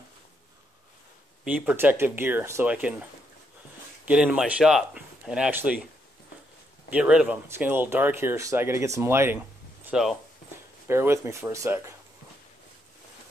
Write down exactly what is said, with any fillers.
be protective gear so I can get into my shop and actually get rid of them. It's getting a little dark here, so I got to get some lighting. So bear with me for a sec.